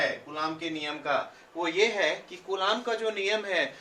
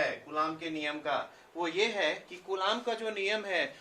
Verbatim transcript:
coulomb के नियम का वो ये है कि कूलाम का जो नियम है